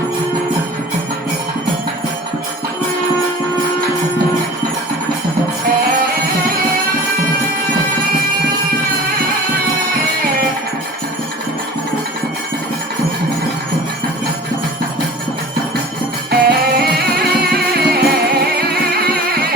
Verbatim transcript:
(no speech)